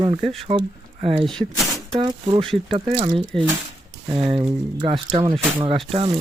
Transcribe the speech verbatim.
সব শীতটা পুরো শীতটাতে আমি এই গাছটা মানে শুকনো গাছটা আমি